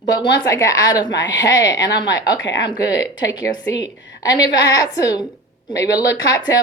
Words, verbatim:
But once I got out of my head and I'm like, okay, I'm good. Take your seat. And if I have to, maybe a little cocktail